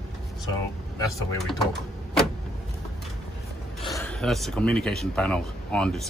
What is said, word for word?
So that's the way we talk. That's the communication panel on this